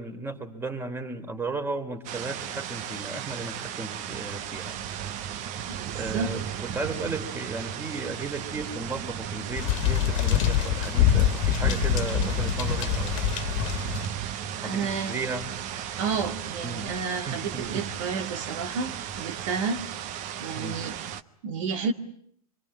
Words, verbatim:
ناخد بالنا من أضرارها وما نخليهاش نتحكم فينا، إحنا اللي نتحكم في- فيها. آه، كنت عايز أسألك، يعني في أجهزة كتير في المطبخ وفي البيت فيها تكنولوجيا حديثة، مفيش حاجة كده لفتت نظرك أو حبيتي انا تشتريها؟ اه يعني انا حبيت الاير فراير بصراحة، جبتها يعني هي حلوة